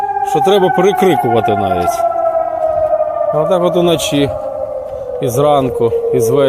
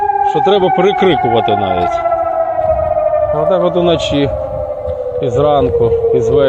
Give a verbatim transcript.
що треба перекрикувати навіть. Отак от уночі, і зранку, і звечора.